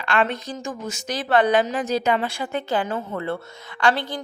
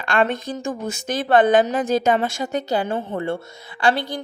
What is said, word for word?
আমি কিন্তু বুঝতেই পারলাম না যে এটা আমার সাথে কেন হলো। আমি কিন্তু